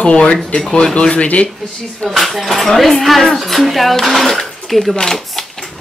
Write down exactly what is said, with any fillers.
cord. The cord goes with it. Because she's filled the same. This has two thousand gigabytes.